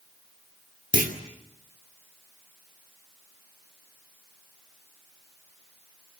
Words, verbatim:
(no speech)